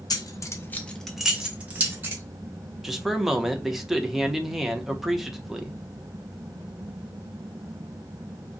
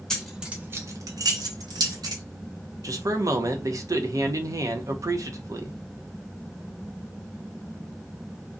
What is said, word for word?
Just for a moment, they stood hand in hand appreciatively.